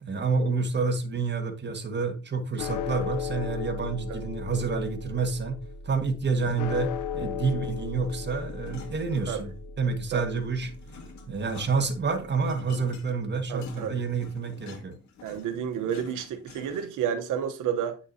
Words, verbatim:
E, ama uluslararası dünyada piyasada çok fırsatlar var. Sen eğer yabancı dilini hazır hale getirmezsen, tam ihtiyaç halinde e, dil bilgin yoksa e, eleniyorsun. Tabii. Demek ki sadece bu iş e, yani şans var ama hazırlıklarını da şartlarda yerine getirmek gerekiyor. Yani dediğin gibi öyle bir iş teklifi gelir ki yani sen o sırada